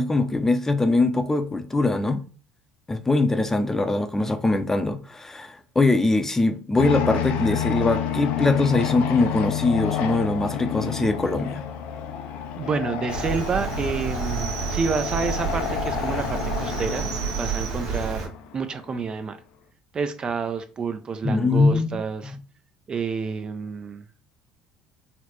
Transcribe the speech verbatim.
como que mezcla también un poco de cultura, ¿no? Es muy interesante, la verdad, lo que me estás comentando. Oye, y si voy a la parte de selva, ¿qué platos ahí son como conocidos, uno de los más ricos así de Colombia? Bueno, de selva, em, si vas a esa parte que es como la parte costera, vas a encontrar mucha comida de mar. Pescados, pulpos, Mm, langostas, em,